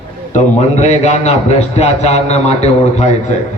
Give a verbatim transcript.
તો મનરેગાના ભ્રષ્ટાચારના માટે ઓળખાય છે.